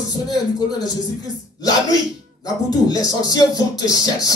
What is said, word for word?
La nuit, les sorciers vont te chercher.